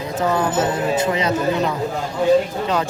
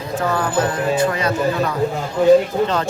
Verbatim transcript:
cho mà cho nhà tự nhiên nào cho